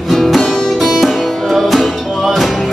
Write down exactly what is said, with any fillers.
(no speech)